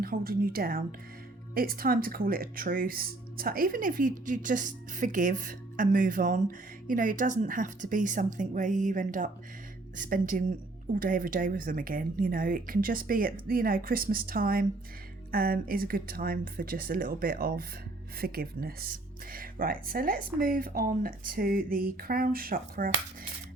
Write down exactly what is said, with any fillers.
holding you down, it's time to call it a truce. So even if you, you just forgive and move on, you know, it doesn't have to be something where you end up spending all day every day with them again. You know, it can just be at, you know, Christmas time um, is a good time for just a little bit of forgiveness. Right, so let's move on to the crown chakra.